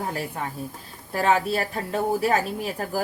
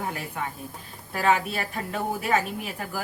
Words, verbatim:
घालायचं आहे. तर आधी या थंड होऊ दे आणि मी याचा गर